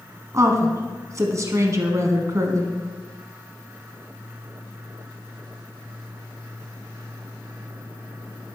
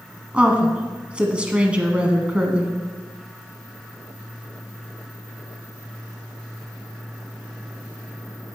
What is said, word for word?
"Often," said the stranger rather curtly.